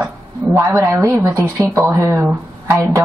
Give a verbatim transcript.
Why would I leave with these people who I don't